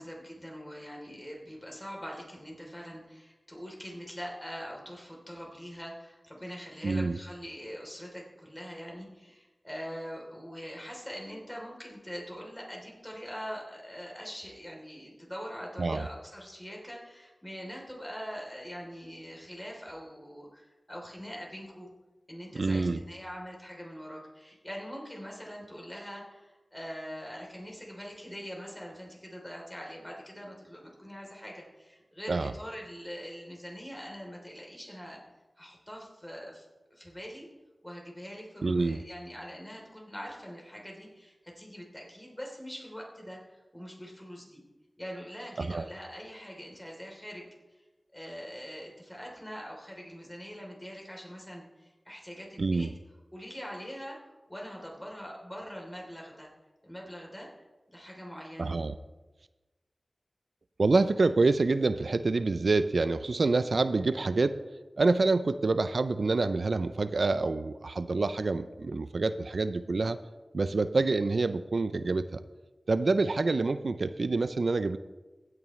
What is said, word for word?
مهذّب جدًا، ويعني آآ بيبقى صعب عليك إن أنت فعلًا تقول كلمة لأ أو ترفض طلب ليها، ربنا يخلّيها لك إمم. ويخلّي أسرتك كلّها يعني. آآ وحاسة إن أنت ممكن ت تقول لأ دي بطريقة أ أش يعني تدوّر على طريقة آه. أكثر شياكة من إنها تبقى يعني خلاف أو أو خناقة بينكم، إن أنت زعلت إمم. إن هي عملت حاجة من وراك. يعني ممكن مثلًا تقول لها آآ أنا كان نفسي أجيبها لِك هدية مثلًا، فأنتِ كده ضيّعتِ عليَّ، بعد كده أمّا تطل أمّا تكوني عايزة حاجة غير آه. إطار ال الميزانية، أنا ما تقلقيش أنا هاحطها في ف في بالي وهاجيبها لِك، فبم إمم. يعني على إنها تكون عارفة إن الحاجة دي هتيجي بالتأكيد، بس مش في الوقت ده ومش بالفلوس دي. يعني قُل لها كده، قُل أها. لها أي حاجة أنتِ عايزاها خارج آآ اتفاقاتنا أو خارج الميزانية اللي أنا مدّياها لِك عشان مثلًا احتياجات البيت، إمم. قولي لي عليها وأنا هادبّرها برّه المبلغ ده، المبلغ ده لحاجة معيّنة. أها. والله فكرة كويسة جدًا في الحتّة دي بالذات يعني، وخصوصًا إنها ساعات بتجيب حاجات أنا فعلًا كنت بابقى حابب إن أنا أعملها لها مفاجأة أو أحضّر لها حاجة من المفاجآت من الحاجات دي كلّها، بس باتفاجئ إن هي بتكون كانت جابتها. طَب ده بالحاجة اللي ممكن كانت في إيدي مثلًا إن أنا جبت